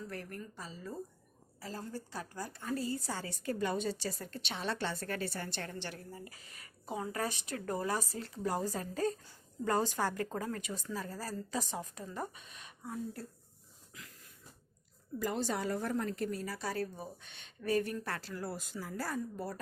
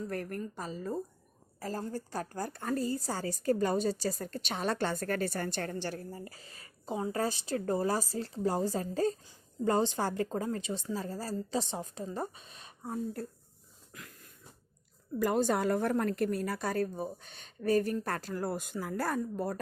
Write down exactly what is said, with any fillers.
Weaving పళ్ళు along with cut work. And ఈ శారీస్కి బ్లౌజ్ వచ్చేసరికి చాలా క్లాసిక్గా డిజైన్ చేయడం జరిగిందండి. కాంట్రాస్ట్ డోలా సిల్క్ బ్లౌజ్ అండి. బ్లౌజ్ ఫ్యాబ్రిక్ కూడా మీరు చూస్తున్నారు కదా ఎంత సాఫ్ట్ ఉందో. అండ్ బ్లౌజ్ ఆల్ ఓవర్ మనకి మీనాకారి వేవింగ్ ప్యాటర్న్లో వస్తుందండి. And bottom